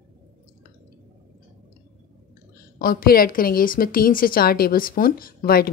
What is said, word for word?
और फिर ऐड करेंगे इसमें तीन से चार टेबलस्पून वाइट